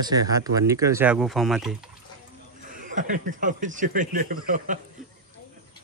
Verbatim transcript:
છે હાથવાર નીકળશે આ ગુફામાંથી